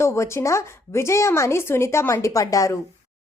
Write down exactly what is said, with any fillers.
వచ్చిన విజయం అని సునీత మండిపడ్డారు.